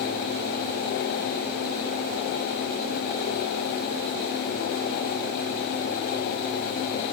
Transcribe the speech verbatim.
(no speech)